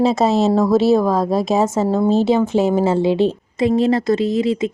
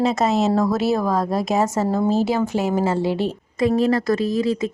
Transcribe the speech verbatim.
ತೆಂಗಿನಕಾಯಿಯನ್ನು ಹುರಿಯುವಾಗ ಗ್ಯಾಸನ್ನು ಮೀಡಿಯಂ ಫ್ಲೇಮಿನಲ್ಲಿಡಿ. ತೆಂಗಿನ ತುರಿ ಈ ರೀತಿ